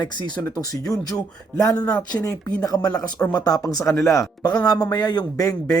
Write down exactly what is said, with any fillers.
next season itong si Yunju, lalo na siya na yung pinakamalakas or matapang sa kanila. Baka nga mamaya yung Beng Beng